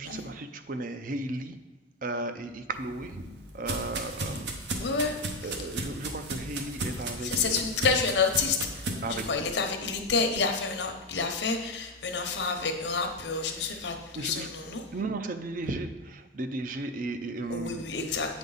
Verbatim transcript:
je ne sais pas si tu connais Hailey euh, et, et Chloé. Euh, oui, oui. Euh, je, je crois que Hailey est avec... C'est, c'est une très jeune artiste. Avec... Je crois, il, est avec, il, était, il, a fait un, il a fait un enfant avec un rappeur, je ne me souviens pas de son nom. Non, non, c'est D D G. D D G et... et, et oui, oui, exact.